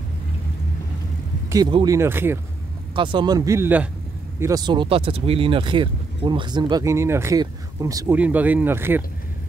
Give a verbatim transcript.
كيبغيو لينا الخير قسما بالله. الى السلطات تتبغي لينا الخير والمخزن باغي لينا الخير والمسؤولين باغيين لنا الخير